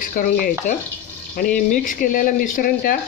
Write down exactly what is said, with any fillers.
mix करून घ्यायचं आणि मिक्स केलेलं मिश्रण त्या